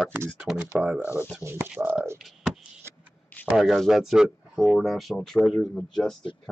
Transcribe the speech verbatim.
Rockies twenty-five out of twenty-five. Alright guys, that's it for National Treasures Majestic